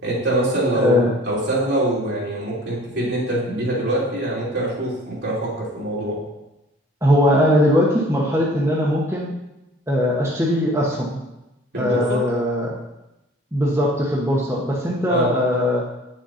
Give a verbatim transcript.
انت مثلا لو آه لو سهلة ويعني ممكن تفيدني انت بيها دلوقتي، يعني ممكن اشوف، ممكن افكر في الموضوع. هو انا دلوقتي في مرحله ان انا ممكن آه اشتري اسهم. في البورصة. آه بالظبط في البورصه. بس انت اه. آه